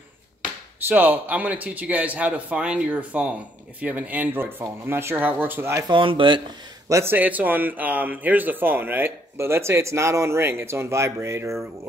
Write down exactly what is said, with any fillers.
So I'm going to teach you guys how to find your phone if you have an Android phone. I'm not sure how it works with iPhone, but let's say it's on, um, here's the phone, right? But let's say it's not on Ring, it's on Vibrate or